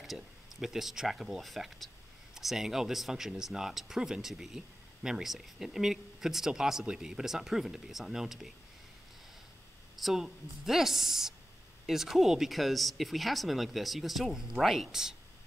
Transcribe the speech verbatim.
with this trackable effect, saying, oh, this function is not proven to be memory safe. I mean, it could still possibly be, but it's not proven to be. It's not known to be. So this is cool because if we have something like this, you can still write